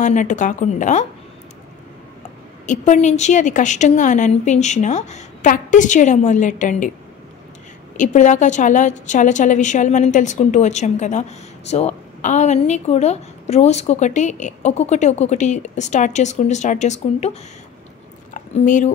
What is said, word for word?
అన్నట్టు కాకుండా ఇప్పటి నుంచి అది కష్టంగా అని అనిపించినా ప్రాక్టీస్ చేయడం మొదలెట్టండి. ఇప్పుడు దాకా చాలా చాలా చాలా విషయాలు మనం తెలుసుకుంటూ వచ్చాం కదా. సో అవన్నీ కూడా రోజుకొకటి ఒక్కొక్కటి ఒక్కొక్కటి స్టార్ట్ చేసుకుంటూ స్టార్ట్ చేసుకుంటూ మీరు